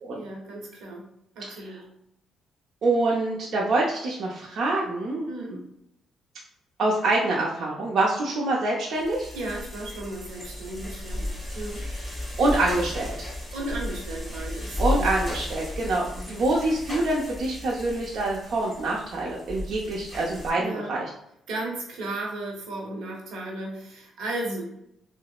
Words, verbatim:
Ja, ganz klar. Absolut. Und da wollte ich dich mal fragen, Mhm. aus eigener Erfahrung, warst du schon mal selbstständig Ja, ich war schon mal selbstständig, ja. Mhm. und angestellt? Und angestellt beides, Und genau. angestellt, genau. Wo siehst du denn für dich persönlich da Vor und Nachteile in jeglich also in beiden Ja, Bereichen? ganz klare Vor und Nachteile. Also